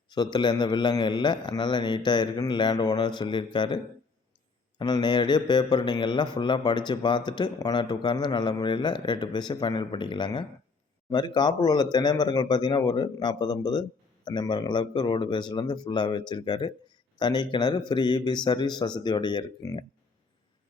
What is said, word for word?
சொத்தில் எந்த வில்லங்கும் இல்லை, அதனால் நீட்டாக இருக்குதுன்னு லேண்ட் ஓனர் சொல்லியிருக்காரு. அதனால் நேரடியாக பேப்பர் நீங்கள் எல்லாம் ஃபுல்லாக படித்து பார்த்துட்டு ஓனர்கிட்ட உட்கார்ந்து நல்ல முறையில் ரேட்டு பேசி ஃபைனல் பண்ணிக்கலாங்க. இது மாதிரி காப்பில் உள்ள தென்னை மரங்கள் பார்த்திங்கன்னா ஒரு நாற்பது ஐம்பது தென்னை மரங்கள் அளவுக்கு ரோடு பேஸ்லேருந்து ஃபுல்லாக வச்சுருக்காரு. தனி கிணறு, ஃப்ரீ இபி சர்வீஸ் வசதியோடையே இருக்குங்க.